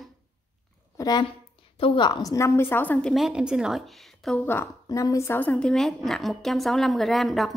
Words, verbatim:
ram. Thu gọn năm mươi sáu xăng ti mét, em xin lỗi. Thu gọn năm mươi sáu xăng ti mét, nặng một trăm sáu mươi lăm gam, đọt